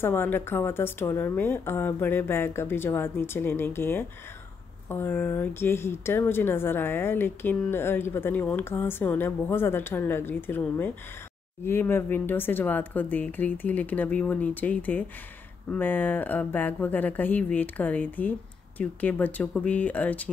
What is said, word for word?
सामान रखा हुआ था स्टॉलर में, बड़े बैग अभी जवाद नीचे लेने गए हैं। और ये हीटर मुझे नज़र आया है, लेकिन ये पता नहीं ऑन कहाँ से होना है, बहुत ज़्यादा ठंड लग रही थी रूम में। ये मैं विंडो से जवाद को देख रही थी, लेकिन अभी वो नीचे ही थे। मैं बैग वगैरह का ही वेट कर रही थी, क्योंकि बच्चों को भी